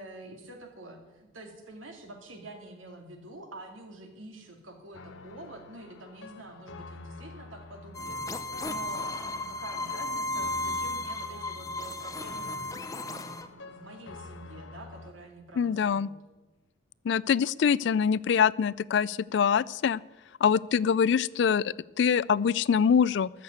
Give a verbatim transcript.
и все такое. То есть, понимаешь, вообще я не имела в виду, а они уже ищут какой-то повод, ну или там, я не знаю, может быть, они действительно так подумали, но какая разница, зачем мне вот эти вот проблемы в моей семье, да, которые они Да. провоцируют. Но это действительно неприятная такая ситуация. А вот ты говоришь, что э, ты обычно мужу